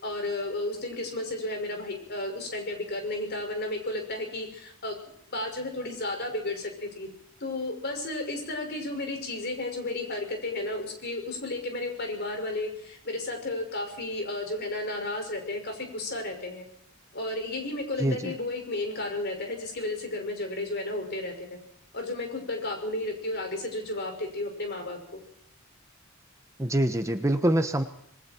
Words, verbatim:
और अ, उस दिन किस्मत से जो है मेरा भाई अ, उस टाइम पे अभी घर नहीं था, वरना मेरे को लगता है कि अ, बात जो है थोड़ी ज़्यादा बिगड़ सकती थी। तो बस इस तरह की जो मेरी चीज़ें हैं, जो मेरी हरकतें हैं ना, उसकी उसको लेके मेरे परिवार वाले मेरे साथ काफ़ी जो है ना नाराज़ रहते हैं, काफ़ी गुस्सा रहते हैं। और यही मेरे को जी, लगता है कि जी। वो एक मेन कारण रहता है जिसकी वज़ह से घर में झगड़े जो है ना होते रहते हैं, और जो मैं खुद पर काबू नहीं रखती और आगे से जो जवाब देती हूँ अपने माँ-बाप को। जी, जी, जी। बिल्कुल मैं सम